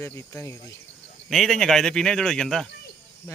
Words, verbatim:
पीता नहीं नहीं तो गाय दे पीने जोड़ जाता